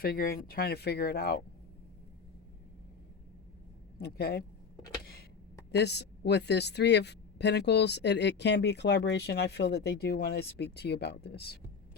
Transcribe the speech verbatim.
figuring, trying to figure it out. Okay. This, with this Three of Pentacles, it, it can be a collaboration. I feel that they do want to speak to you about this.